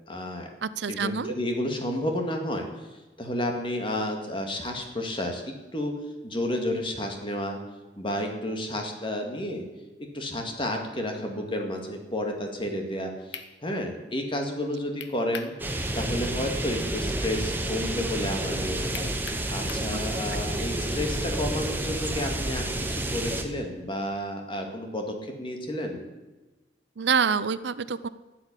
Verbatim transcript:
আ আচ্ছা, এটা যেমন? যদি এগুলো সম্ভবও না হয়, তাহলে আপনি আ আ শ্বাস-প্রশ্বাস একটু জোরে, জোরে শ্বাস নেওয়া বা একটু শ্বাসটা নিয়ে একটু শ্বাসটা আটকে রাখা বুকের মাঝে, পরে তা ছেড়ে দেয়া। হ্যাঁ? এই কাজগুলো যদি করেন, তাহলে হয়তো একটু স্ট্রেস কমবে বলে আমার মনে হয়। আচ্ছা, আ এই স্ট্রেসটা কমানোর জন্য কি আপনি আগে কিছু করেছিলেন বা আ কোনো পদক্ষেপ নিয়েছিলেন? না, ওইভাবে তো কোন